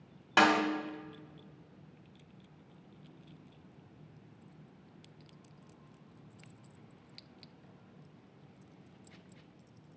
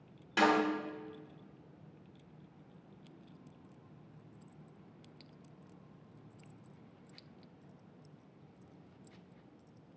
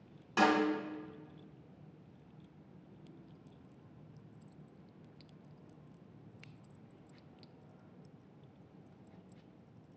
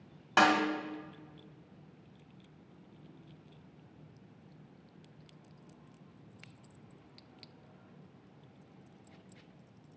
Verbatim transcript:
(no speech)